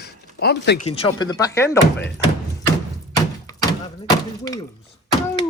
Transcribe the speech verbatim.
I'm thinking chopping the back end off it. Having it to do wheels. No.